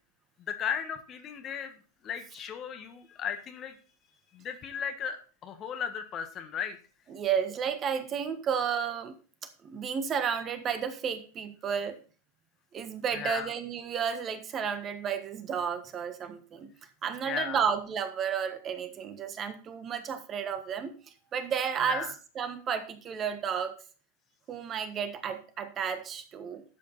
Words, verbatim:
The kind of feeling they like show you, I think like they feel like a, a whole other person, right? Yes, like I think uh, being surrounded by the fake people is better Yeah, than you are like surrounded by these dogs or something. I'm not a yeah, dog lover or anything, just I'm too much afraid of them. But there are yeah, some particular dogs whom I get at- attached to.